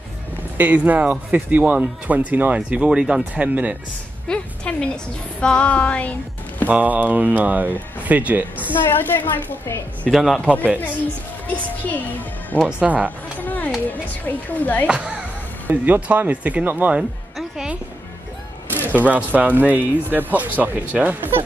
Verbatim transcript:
It is now fifty-one twenty-nine, so you've already done ten minutes. Mm, ten minutes is fine. Oh no. Fidgets. No, I don't like poppets. You don't like poppets? Looking at these, this cube. What's that? I don't know. It looks pretty cool though. Your time is ticking, not mine. Okay. So Ralph's found these. They're pop sockets, yeah? I thought